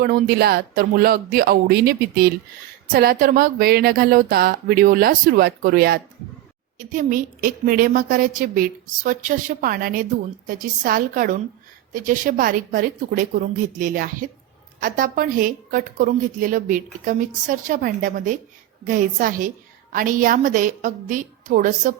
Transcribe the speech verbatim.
बनवून दिला तर मुलं अगदी आवडीने पितील। चला तर मग वेळ न घालवता व्हिडिओला सुरुवात करूयात। इथे मी एक मिडियम आकाराचे बीट स्वच्छ असे पाण्याने धुवून त्याची साल काढून त्याचे असे बारीक बारीक तुकडे करून घेतलेले आहेत। आता आपण हे कट करून घेतलेलं बीट एका मिक्सरच्या भांड्यामध्ये घ्यायचं आहे आणि यामध्ये अगदी थोडंसं